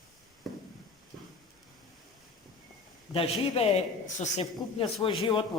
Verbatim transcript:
da žive su se kupnja svoj život